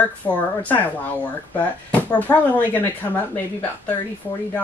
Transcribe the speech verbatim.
work for, or it's not a lot of work, but we're probably only going to come up maybe about thirty, forty dollars.